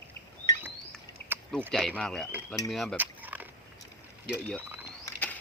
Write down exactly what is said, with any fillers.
ลูกใหญ่มากเลยอ่ะแล้วเนื้อแบบเยอะ